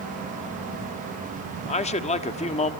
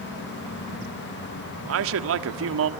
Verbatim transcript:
I should like a few moments.